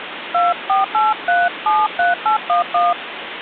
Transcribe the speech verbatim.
(no speech)